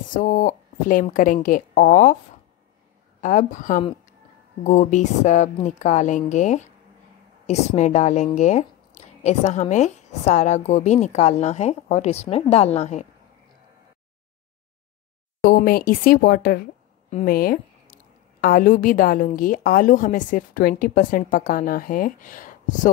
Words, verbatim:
सो flame करेंगे of. अब हम गोभी सब निकालेंगे, इसमें डालेंगे। ऐसा हमें सारा गोभी निकालना है और इसमें डालना है। तो मैं इसी वाटर में आलू भी डालूँगी। आलू हमें सिर्फ ट्वेंटी परसेंट पकाना है। सो